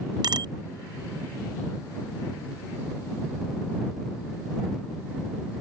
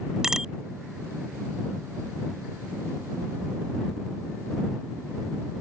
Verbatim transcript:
(no speech)